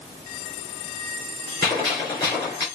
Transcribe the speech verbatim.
(no speech)